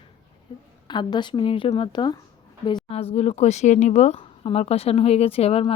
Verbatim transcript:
আট দশ মিনিটের মতো মাছগুলো কষিয়ে নিব। আমার কষানো হয়ে গেছে। এবার